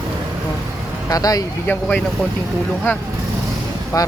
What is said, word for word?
Oh, tatay, bigyan ko kayo ng konting tulong ha. Para